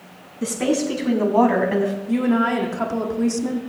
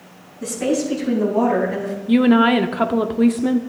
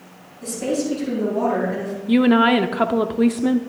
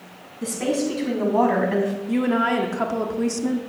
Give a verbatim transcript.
The space between the water and the... You and I and a couple of policemen?